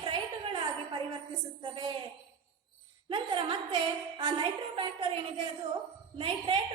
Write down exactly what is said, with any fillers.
ಟ್ರೈಟ್ಗಳಾಗಿ ಪರಿವರ್ತಿಸುತ್ತವೆ. ನಂತರ ಮತ್ತೆ ಆ ನೈಟ್ರೋಬ್ಯಾಕ್ಟರ್ ಏನಿದೆ ಅದು ನೈಟ್ರೇಟ್